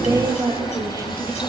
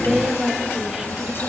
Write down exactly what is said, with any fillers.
They are